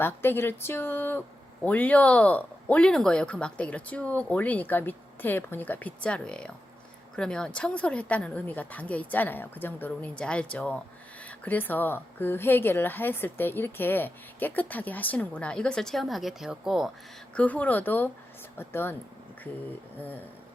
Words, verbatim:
막대기를 쭉 올려 올리는 거예요. 그 막대기를 쭉 올리니까 밑에 보니까 빗자루예요. 그러면 청소를 했다는 의미가 담겨 있잖아요. 그 정도로 우리 이제 알죠. 그래서 그 회개를 했을 때 이렇게 깨끗하게 하시는구나, 이것을 체험하게 되었고, 그 후로도 어떤 그 어,